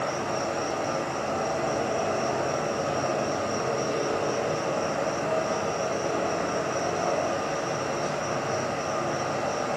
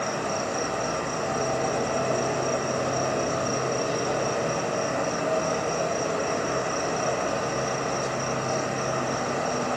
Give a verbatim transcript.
(no speech)